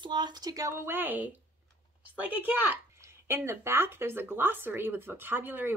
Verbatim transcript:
sloth to go away, just like a cat. In the back, there's a glossary with vocabulary